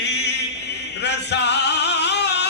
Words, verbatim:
रसा